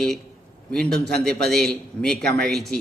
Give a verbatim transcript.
மீண்டும் சந்திப்பதில் மிக்க மகிழ்ச்சி.